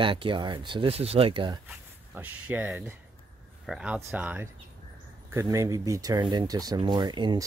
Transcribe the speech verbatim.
backyard. So this is like a, a shed for outside. Could maybe be turned into some more inside.